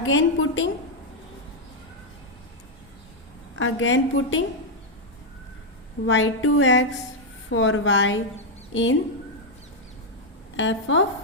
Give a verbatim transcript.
again putting, again putting y two x for y in f of